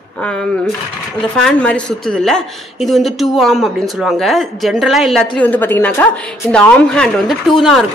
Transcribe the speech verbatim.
அந்த ஃபேன் மாதிரி சுத்துது இல்ல, இது வந்து டூ ஆர்ம் அப்படின்னு சொல்லுவாங்க. ஜென்ரலா எல்லாத்துலயும் வந்து பாத்தீங்கன்னாக்கா இந்த ஆர்ம் ஹேண்ட் வந்து டூ தான் இருக்கும்.